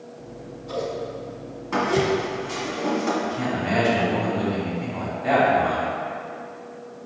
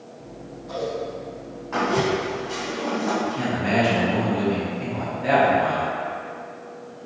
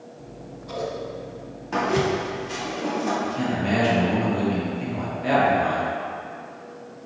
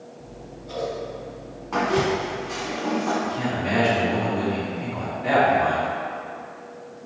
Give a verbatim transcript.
I can't imagine a woman living anything like that, Brian.